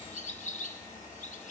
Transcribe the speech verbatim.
(no speech)